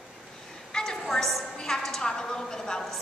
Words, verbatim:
And of course, we have to talk a little bit about the